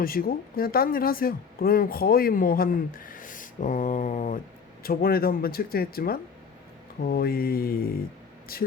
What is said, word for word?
보시고 그냥 딴 일 하세요. 그러면 거의 뭐 한 어 저번에도 한번 책정했지만 거의